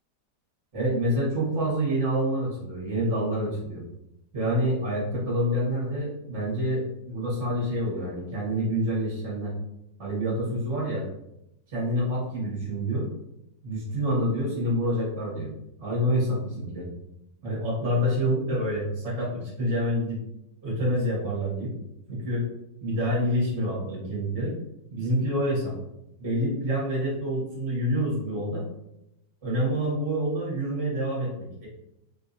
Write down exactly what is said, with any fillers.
Evet, mesela çok fazla yeni alanlar açılıyor, yeni dallar açılıyor. Ve hani ayakta kalabilenler de bence burada sadece şey oluyor, yani kendini güncelleştirenler. Hani bir atasözü var ya, kendini at gibi düşün diyor. Düştüğün anda diyor seni vuracaklar diyor. Aynı o hesap bizimki. Hani atlarda şey olur ya, böyle sakatlık çıkınca hemen gidip ötenazi yaparlar diyeyim. Çünkü bir daha iyileşmiyor atların kemikleri. Bizimki de o hesap. Belli bir plan ve hedef doğrultusunda yürüyoruz bu yolda. Önemli olan bu yolda yürümeye devam etmek.